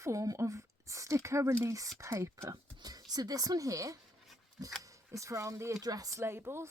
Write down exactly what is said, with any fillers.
form of sticker release paper. So this one here is from the address labels.